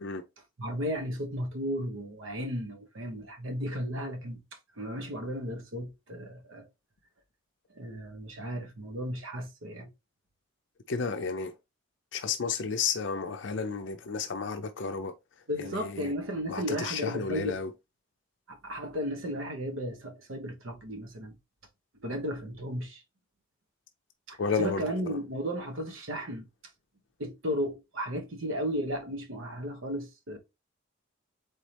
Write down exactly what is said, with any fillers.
إمم. عربية يعني صوت موتور وعِن وفاهم والحاجات دي كلّها، لكن أنا ماشي بعربية من غير صوت آآ آآ مش عارف، الموضوع مش حاسّه يعني. كده يعني مش حاسس مصر لسه مؤهلة إن يبقى الناس معاها عربيات كهربا، بالضبط، يعني يعني مثلًا الناس اللي محطات رايحة الشحن جايبة قليلة سايبر أوي. ح حتى الناس اللي رايحة جايبة س cyber truck دي مثلًا، بجد ما فهمتهمش. ولا أنا سيبك برضه كمان من بصراحة. موضوع محطات الشحن، الطرق وحاجات كتيرة أوي لأ مش مؤهلة خالص